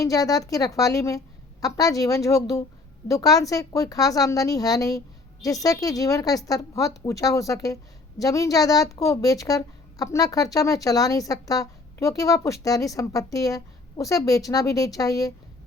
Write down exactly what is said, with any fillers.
जायदाद की रखवाली में अपना जीवन झोंक दूँ। दुकान से कोई खास आमदनी है नहीं जिससे कि जीवन का स्तर बहुत ऊंचा हो सके। ज़मीन जायदाद को बेचकर अपना खर्चा मैं चला नहीं सकता क्योंकि वह पुश्तैनी संपत्ति है, उसे बेचना भी नहीं चाहिए।